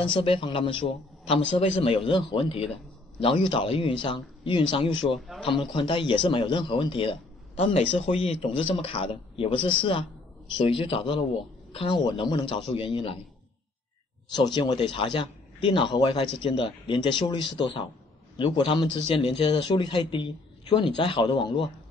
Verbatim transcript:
跟设备方他们说，他们设备是没有任何问题的，然后又找了运营商，运营商又说他们的宽带也是没有任何问题的，但每次会议总是这么卡的，也不是事啊，所以就找到了我，看看我能不能找出原因来。首先我得查一下电脑和 WiFi 之间的连接速率是多少，如果他们之间连接的速率太低，就算你再好的网络